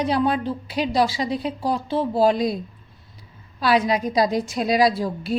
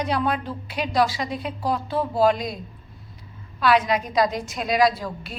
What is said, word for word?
আজ আমার দুঃখের দশা দেখে কত বলে আজ নাকি তাদের ছেলেরা যোগ্যী